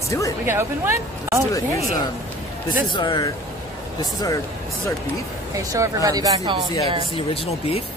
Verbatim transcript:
Let's do it. We can open one? Let's okay. do it. Here's, um, this, this is our, this is our, this is our beef. Hey, show everybody um, back home. Is, yeah, this is the original beef.